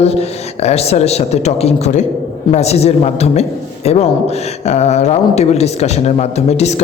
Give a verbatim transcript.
অ্যাডসারের সাথে টকিং করে মেসেজের মাধ্যমে এবং রাউন্ড টেবিল ডিসকাশনের মাধ্যমে ডিসকাস